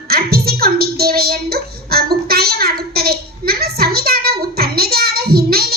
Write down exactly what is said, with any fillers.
ಅರ್ಪಿಸಿಕೊಂಡಿದ್ದೇವೆ ಎಂದು ಮುಕ್ತಾಯವಾಗುತ್ತದೆ. ನಮ್ಮ ಸಂವಿಧಾನವು ತನ್ನದೇ ಆದ ಹಿನ್ನೆಲೆ